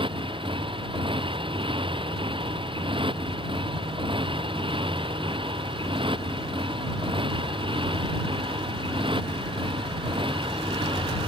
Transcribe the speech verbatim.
(no speech)